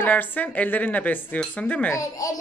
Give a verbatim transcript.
Dilersin, ellerinle besliyorsun değil mi? Evet.